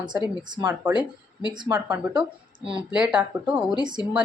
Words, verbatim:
ಒಂದ್ಸರಿ ಮಿಕ್ಸ್ ಮಾಡ್ಕೊಳ್ಳಿ. ಮಿಕ್ಸ್ ಮಾಡ್ಕೊಂಡ್ಬಿಟ್ಟು ಪ್ಲೇಟ್ ಹಾಕ್ಬಿಟ್ಟು ಉರಿ ಸಿಮ್ಮಲ್ಲಿ